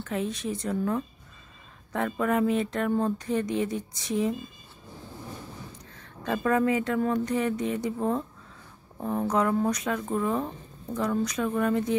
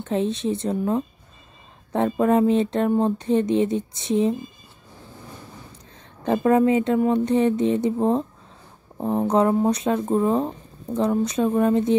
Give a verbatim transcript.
খাই সেই জন্য। তারপর আমি এটার মধ্যে দিয়ে দিচ্ছি তারপর আমি এটার মধ্যে দিয়ে দিব গরম মশলার গুঁড়ো। গরম মশলার গুঁড়ো আমি দিয়ে